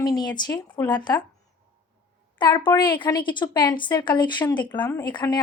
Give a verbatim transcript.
আমি নিয়েছি ফুল হাতা। তারপরে এখানে কিছু প্যান্টসের কালেকশন দেখলাম। এখানে